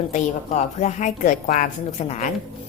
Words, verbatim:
ดนตรีประกอบเพื่อให้เกิดความสนุกสนาน